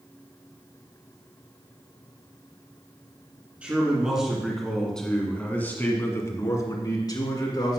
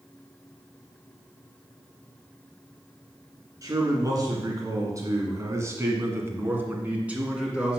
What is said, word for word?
Sherman must have recalled, too, how his statement that the North would need two hundred thousand